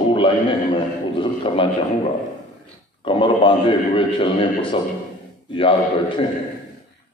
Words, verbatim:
जरूर लाइनें मैं उद्धृत करना चाहूँगा। कमर बांधे हुए चलने को सब यार बैठे हैं,